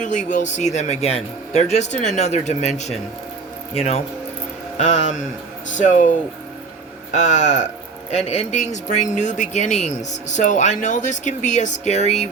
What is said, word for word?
truly will see them again. They're just in another dimension, you know? Um, so, uh, and endings bring new beginnings. So I know this can be a scary